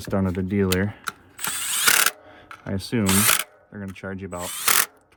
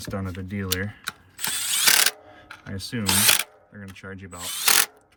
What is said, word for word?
Down at the dealer, I assume they're going to charge you about